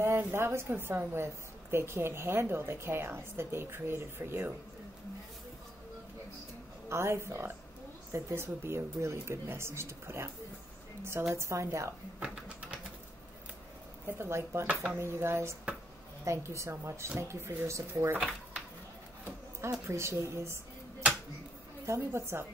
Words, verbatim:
And that was confirmed with they can't handle the chaos that they created for you. I thought that this would be a really good message to put out. So let's find out. Hit the like button for me, you guys. Thank you so much. Thank you for your support. I appreciate you. Tell me what's up.